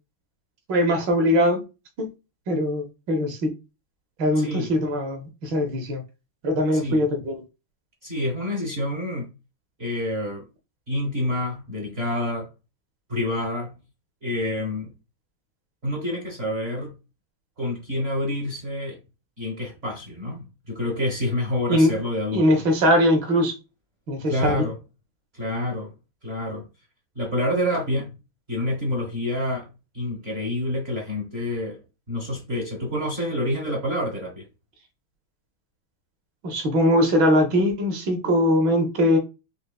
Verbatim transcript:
Fue más obligado, pero, pero sí, de adulto sí he Sí, tomado esa decisión, pero también fui de sí, pequeño. sí, es una decisión eh, íntima, delicada, privada. Eh, Uno tiene que saber con quién abrirse y en qué espacio, ¿no? Yo creo que sí es mejor In- hacerlo de adulto. Innecesaria incluso, necesaria. Claro, claro, claro. La palabra terapia tiene una etimología increíble que la gente no sospecha. ¿Tú conoces el origen de la palabra terapia? Pues supongo que será latín, psico, mente,